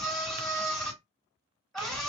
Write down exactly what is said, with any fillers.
(no speech)